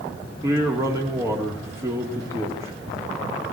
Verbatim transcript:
Clear running water filled the ditch.